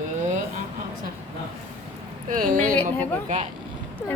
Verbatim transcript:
เออเอาเอาซะเออมาบุกกะ